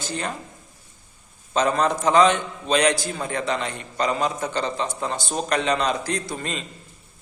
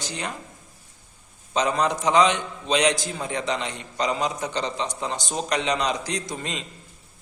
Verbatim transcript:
या परमार्थाला वयाची मर्यादा नाही. परमार्थ करत असताना स्वकल्याणार्थी तुम्ही